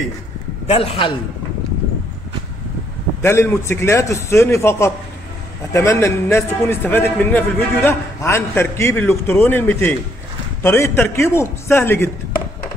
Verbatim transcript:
ده الحل ده للموتوسيكلات الصيني فقط. اتمنى ان الناس تكون استفادت مننا في الفيديو ده عن تركيب الالكتروني ال مئتين. طريقه تركيبه سهل جدا.